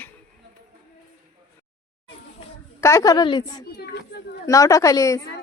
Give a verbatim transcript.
काय करायलीस? नाव टाकायलीस?